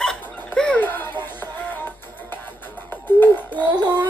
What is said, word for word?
Oh.